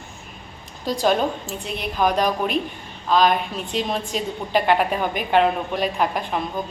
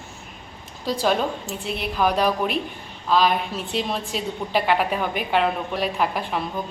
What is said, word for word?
তো চলো নিচে গিয়ে খাওয়া দাওয়া করি। আর নিচেই মনে হচ্ছে দুপুরটা কাটাতে হবে, কারণ ওপরে থাকা সম্ভব